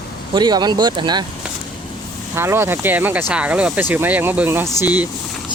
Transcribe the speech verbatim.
พอดีว่ามันเบิดนะถ้ารอถ้าแก่มันกระชากก็เลยว่าไปซื้อมาเองมาเบิ่งเนาะสี